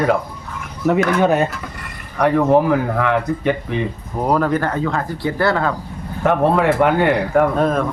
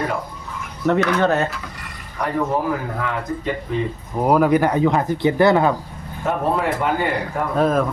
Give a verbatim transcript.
ดอกนาวิทย์อายุเท่าไหร่อายุผมมันห้าสิบเจ็ดปีโอ้นาวิทย์อายุห้าสิบเจ็ดเด้อนะครับถ้าผมไม่ได้ฝันเนี่ยเออ